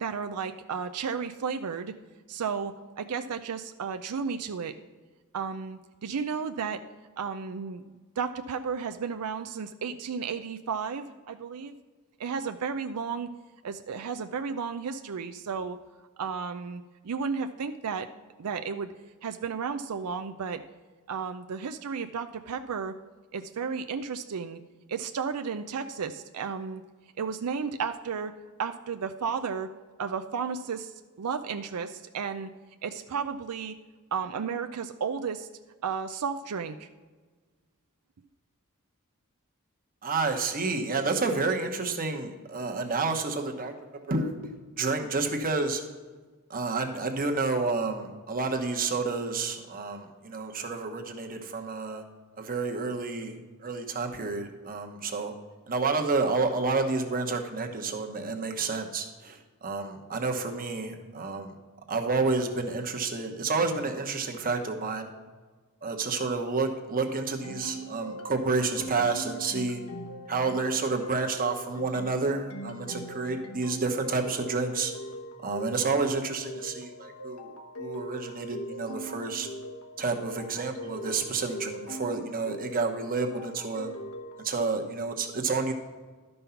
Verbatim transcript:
that are like uh, cherry flavored. So I guess that just uh, drew me to it. Um, did you know that um, Doctor Pepper has been around since eighteen eighty-five, I believe? It has a very long, it has a very long history. So um, you wouldn't have think that that it would has been around so long, but um, the history of Doctor Pepper, it's very interesting. It started in Texas. Um, it was named after after the father of a pharmacist's love interest, and it's probably um, America's oldest uh, soft drink. I see. Yeah, that's a very interesting uh, analysis of the Doctor Pepper drink. Just because uh, I, I do know um, a lot of these sodas, um, you know, sort of originated from a, a very early early time period. Um, so, and a lot of the a lot of these brands are connected, so it, it makes sense. Um, I know for me, um, I've always been interested. It's always been an interesting fact of mine uh, to sort of look look into these um, corporations' past and see how they're sort of branched off from one another um, and to create these different types of drinks. Um, and it's always interesting to see like who who originated, you know, the first type of example of this specific drink before, you know, it got relabeled into a into a, you know its its own